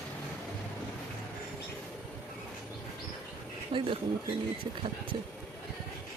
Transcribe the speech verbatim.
ওই দেখো মুখে নিয়েছে, খাচ্ছে।